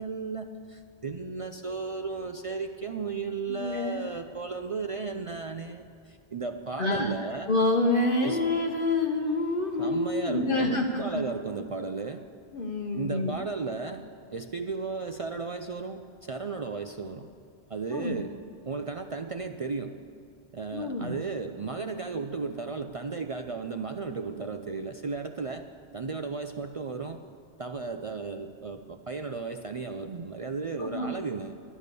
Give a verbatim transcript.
இல்ல. தின்ன சோறும் செரிக்கவும் இல்ல, பொலம்புறேன் நானே. இந்த பாடல்ல எஸ் செம்மையா இருக்கும். ரொம்ப அழகா இருக்கும் இந்த பாடலு. இந்த ம். பாடல்ல எஸ்பிபி வ சாரோட வாய்ஸ் வரும். சரணோட வாய்ஸும் வரும். அது ஓ! உங்களுக்கு ஆனா தனித்தனியா தெரியும். அ அது ஓ! மகனுக்காக விட்டு குடுத்தாரோ, இல்ல தந்தைக்காக வந்து மகன விட்டு குடுத்தாரோ தெரியல. சில இடத்துல தந்தையோட வாய்ஸ் மட்டும் வரும். தவ த ப ப பையனோட வாய்ஸ் தனியா வரும். அந்த மாரி அது ஒரு ஓஹோ! அழகுங்க.